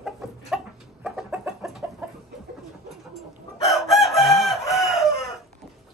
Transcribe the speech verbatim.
(no speech)